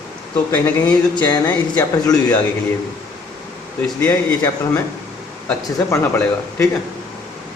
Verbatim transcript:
तो कहीं ना कहीं ये जो चैन है इसी चैप्टर से जुड़ी हुई है आगे के लिए भी, तो इसलिए ये चैप्टर हमें अच्छे से पढ़ना पड़ेगा। ठीक है।